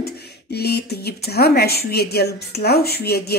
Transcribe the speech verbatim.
اللي طيبتها مع شويه ديال البصله وشويه ديال